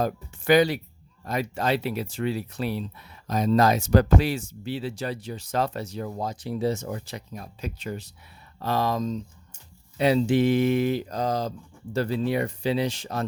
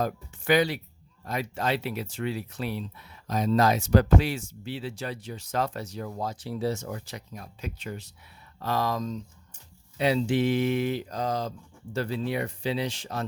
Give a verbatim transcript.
fairly, I I think it's really clean and nice. But please be the judge yourself as you're watching this or checking out pictures. Um, and the uh, the veneer finish on